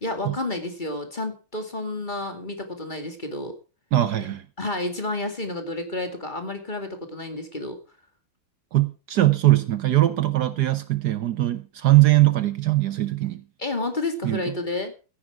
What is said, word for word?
いや、わかんないですよ。ちゃんとそんな見たことないですけど、あ、はいはい。はい、一番安いのがどれくらいとか、あんまり比べたことないんですけど、こっちだとそうです。なんかヨーロッパとかだと安くて、本当さんぜんえんとかで行けちゃうんで、安い時にえ、本当ですか、フライ見ると。トで？